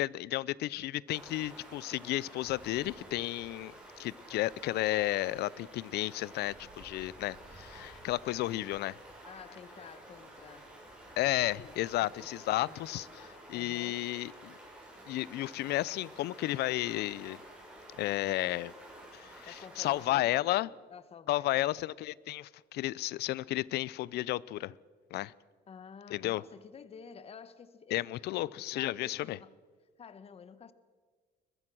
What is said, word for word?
ele é um detetive e tem que, tipo, seguir a esposa dele, que tem... Que, que, é, que ela é... Ela tem tendências, né, tipo de... né, aquela coisa horrível, né? Ah, tentar, tentar. É, exato, esses atos. E, e... E o filme é assim, como que ele vai... É... Salvar ela... Ah, salvar. salvar ela, sendo que ele tem... Que ele, sendo que ele tem fobia de altura, né? Ah, entendeu? Nossa, que doideira. Eu acho que esse, esse é muito louco. Você já viu esse filme? Cara, não, eu nunca